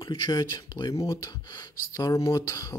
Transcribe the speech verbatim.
включать, Play Mode, Star Mode,